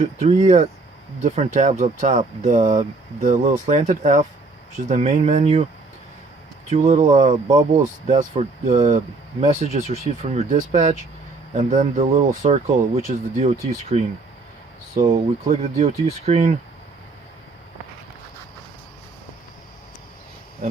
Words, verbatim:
Three uh, different tabs up top. The the little slanted F, which is the main menu. Two little uh, bubbles, that's for uh, messages received from your dispatch, and then the little circle, which is the D O T screen. So we click the D O T screen,